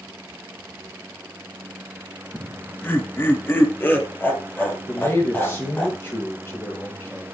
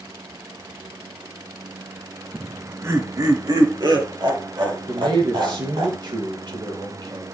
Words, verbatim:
You made it seem true to their own character.